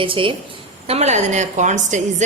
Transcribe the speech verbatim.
ചെയ്യും. നമ്മൾ അതിന് കോൺസ്റ്റന്റ്